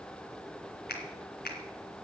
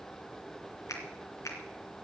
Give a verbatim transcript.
(no speech)